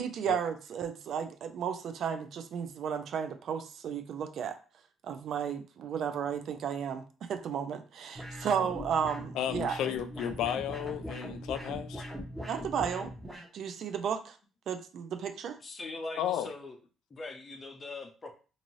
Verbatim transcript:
P T R, it's, it's like most of the time it just means what I'm trying to post so you can look at of my whatever I think I am at the moment. So um, um yeah, so your your bio in Clubhouse? Not the bio. Do you see the book? That's the picture. So you like Oh, so Greg, you know the pro-